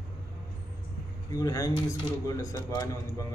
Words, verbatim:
ఇది కూడా హ్యాంగింగ్స్ కూడా గోల్డ్ సార్, బాగానే ఉంది బంగారం.